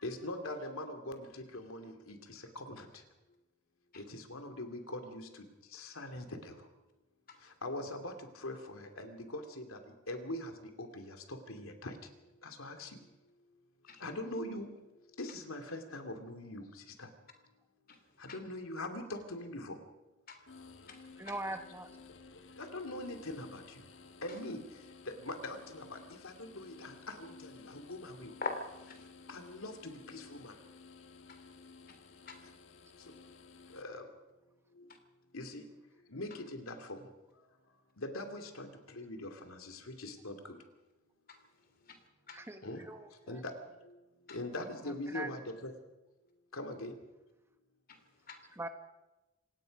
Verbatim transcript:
It's not that the man of God will take your money. It is a covenant. It is one of the ways God used to silence the devil. I was about to pray for her, and the God said that a way has been opened. You have stopped paying your tithe. That's why I asked you. I don't know you. This is my first time of knowing you, sister. I don't know you. Have you talked to me before? No, I have not. I don't know anything about you. And me, the, my, the thing about if I don't know it, I, I won't tell you. I will go my way. I love to be peaceful, man. So, uh, you see, make it in that form. The devil is trying to play with your finances, which is not good. mm. And that, and that is the reason why the come again. My